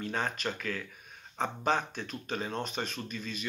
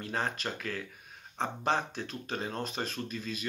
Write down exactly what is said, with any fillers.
minaccia che abbatte tutte le nostre suddivisioni